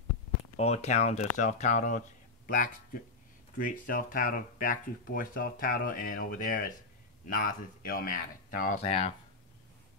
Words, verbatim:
Old Town, the self-titled, Black Street self-titled, Backstreet Boys self-titled, and over there is Nas's Illmatic. I also have